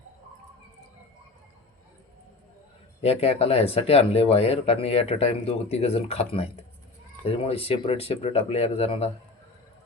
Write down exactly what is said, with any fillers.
एका एकाला ह्यासाठी आणले वायर, कारण ॲट अ टाईम दोघं तिघं जण खात नाहीत, त्याच्यामुळे सेपरेट सेपरेट आपल्या एक जणाला